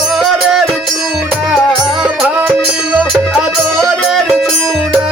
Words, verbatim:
আদরের চূড়া ভাঙিল আদরের চূড়া